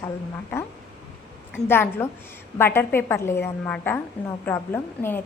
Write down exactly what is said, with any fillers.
అన్నమాట. దాంట్లో butter paper లేదనమాట, నో ప్రాబ్లం. నేను